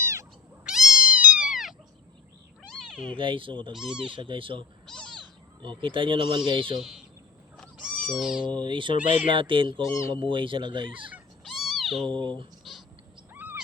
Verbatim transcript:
Yan guys, oh, nagdidi siya guys, oh. Oh, kita nyo naman guys, oh. So, i-survive natin kung mabuhay sila guys. So,